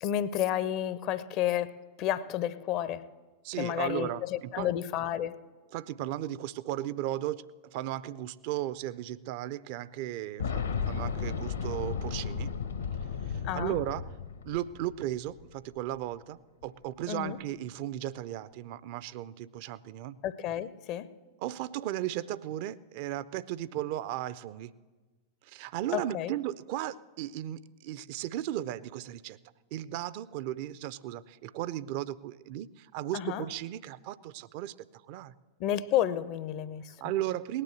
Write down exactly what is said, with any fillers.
Mentre hai qualche piatto del cuore, che Sì, magari allora, stai infa cercando di fare. fatti parlando di questo cuore di brodo, c fanno anche gusto sia vegetali che anche fan fanno anche gusto porcini. Ah. Allora l'ho l'ho preso, infatti quella volta, ho ho preso anche Mh-mh. i funghi già tagliati, ma mushroom tipo champignon. Okay, sì. Ho fatto quella ricetta pure, era petto di pollo ai funghi. Allora Okay. mettendo qua i il mi il il segreto dov'è di questa ricetta? Il dado, quello lì cioè scusa, il cuore di brodo que lì, a gusto Ah-ah. porcini che ha fatto un sapore spettacolare. Nel pollo quindi l'hai messo. Allora prim